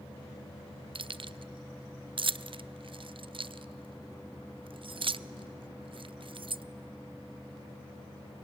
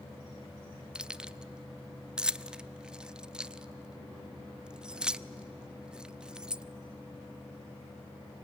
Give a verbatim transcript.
(no speech)